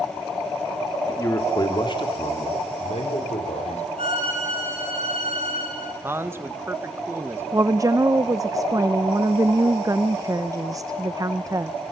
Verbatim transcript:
Iroquois rushed upon them, mangled their bodies. Hans, with perfect coolness. While the general was explaining one of the new gun carriages to the Countess,